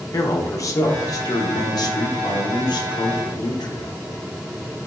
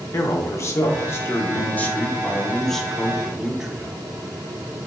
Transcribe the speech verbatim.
Carol herself stirred in the sweet arbors, comfortably trimmed.